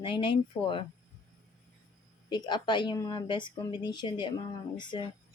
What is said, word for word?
nine nine four. Pick up pa yung mga best combination di mga mga sir.